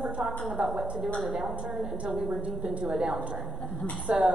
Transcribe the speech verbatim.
We're talking about what to do in a downturn until we were deep into a downturn. So